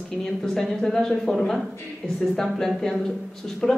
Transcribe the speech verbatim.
quinientos años de la Reforma se están planteando sus propios